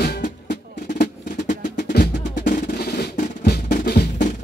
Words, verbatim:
(no speech)